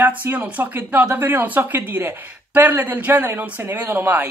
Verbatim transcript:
Ragazzi, io non so che... no, davvero io non so che dire. Perle del genere non se ne vedono mai.